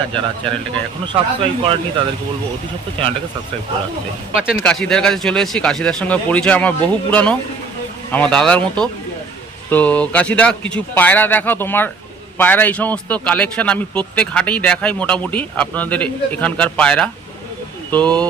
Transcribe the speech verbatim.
যারা চ্যানেলটাকে এখনো সাবস্ক্রাইব করেননি তাদেরকে বলবো অতি সত্ত্বর চ্যানেলটাকে সাবস্ক্রাইব করে রাখতে। পাচ্ছেন কাশিদার কাছে চলে এসেছি। কাশিদার সঙ্গে পরিচয় আমার বহু পুরানো, আমার দাদার মতো। তো কাশিদা, কিছু পায়রা দেখাও। তোমার পায়রা এই সমস্ত কালেকশন আমি প্রত্যেক হাটেই দেখাই মোটামুটি আপনাদের এখানকার পায়রা। তো